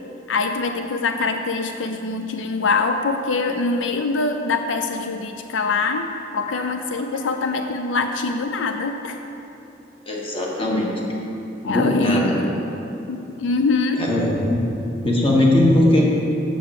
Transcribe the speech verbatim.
Aí tu vai ter que usar a característica de multilingual, porque no meio do, da peça jurídica lá, qualquer uma que seja, o pessoal tá metendo latim do nada. Exatamente. É horrível. Uhum. É, principalmente porque